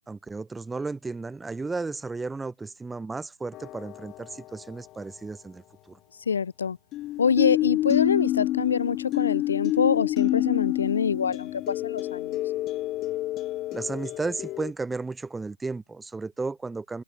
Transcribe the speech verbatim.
Aunque otros no lo entiendan, ayuda a desarrollar una autoestima más fuerte para enfrentar situaciones parecidas en el futuro. Cierto. Oye, ¿y puede una amistad cambiar mucho con el tiempo o siempre se mantiene igual aunque pasen los años? Las amistades sí pueden cambiar mucho con el tiempo, sobre todo cuando cambian